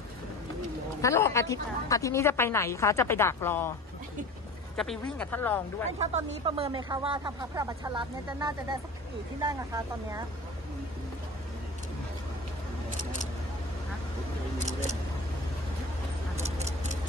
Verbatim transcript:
ท่านรองอาทิตย์อาทิตย์นี้จะไปไหนคะจะไปดักรอจะไปวิ่งกับท่านรองด้วยท่านคะตอนนี้ประเมินไหมคะว่าทางพรรคพลังประชารัฐเนี่ยจะน่าจะได้สักกี่ที่นั่งนะคะตอนนี้